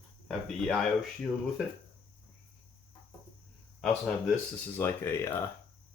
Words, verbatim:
Have the I O shield with it. I also have this. This is like a uh,